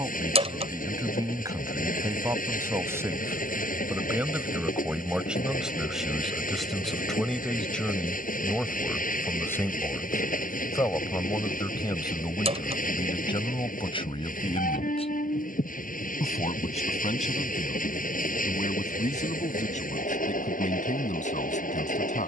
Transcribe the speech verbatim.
Remotely to the intervening country, they thought themselves safe, but a band of Iroquois marching on snowshoes a distance of twenty days' journey northward from the Saint Lawrence fell upon one of their camps in the winter and made a general butchery of the Indians. The fort which the French had abandoned, and where with reasonable vigilance they could maintain themselves against attack.